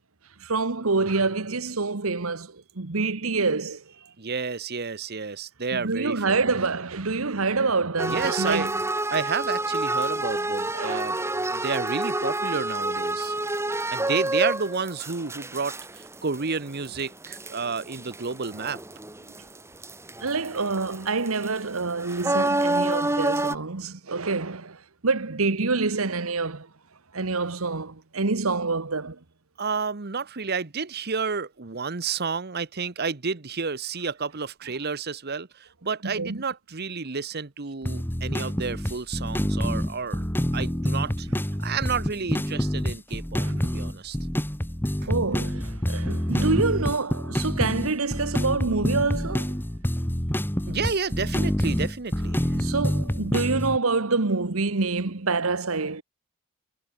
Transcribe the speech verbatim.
from Korea, which is so famous, B T S. Yes, yes, yes. They are Do very you heard famous. about do you heard about them? Yes, I Like I have actually heard about them. Uh, they are really popular nowadays, and they they are the ones who who brought Korean music uh, in the global map. like uh, I never uh, listen any of their songs. Okay. But did you listen any of any of song any song of them? Um, not really. I did hear one song. I think I did hear see a couple of trailers as well, but I did not really listen to any of their full songs, or or I do not. I am not really interested in K-pop, to be honest. Oh, do you know? So can we discuss about movie also? Yeah, yeah, definitely, definitely. So do you know about the movie name Parasite?